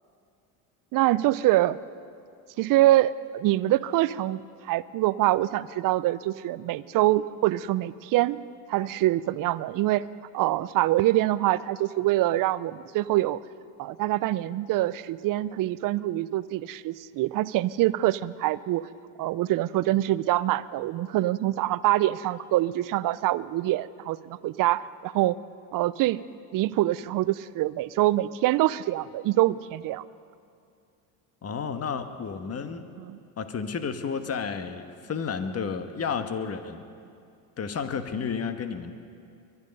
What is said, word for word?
那就是其实你们的课程排布的话，我想知道的就是每周或者说每天它是怎么样的？因为呃，法国这边的话，它就是为了让我们最后有呃大概半年的时间可以专注于做自己的实习，它前期的课程排布，呃，我只能说真的是比较满的。我们可能从早上八点上课，一直上到下午五点，然后才能回家。然后呃，最离谱的时候就是每周每天都是这样的，一周五天这样。哦，那我们啊，准确的说，在芬兰的亚洲人的上课频率应该跟你们